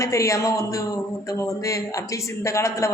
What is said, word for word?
தெரியாமல் வந்து ஒருத்தவங்க வந்து அட்லீஸ்ட் இந்த காலத்தில்